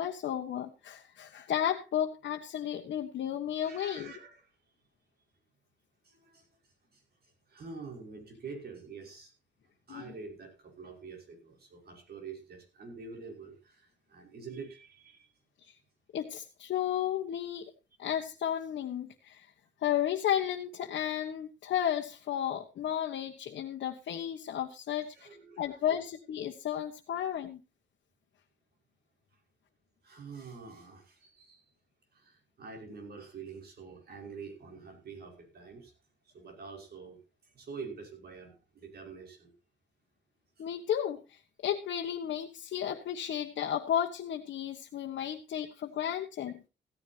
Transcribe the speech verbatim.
over. That book absolutely blew me away. Hmm, educated, yes. I read that couple of years ago, so her story is just unbelievable, and isn't it? It's truly astounding. Her resilience and thirst for knowledge in the face of such adversity is so inspiring. Ah, I remember feeling so angry on her behalf at times, so but also so impressed by her determination. Me too. It really makes you appreciate the opportunities we might take for granted.